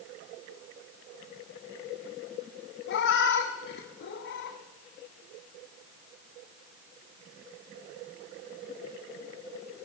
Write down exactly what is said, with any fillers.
(no speech)